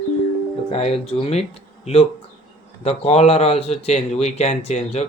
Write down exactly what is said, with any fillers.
Look, I will zoom it. Look, the color also change. We can change. Okay.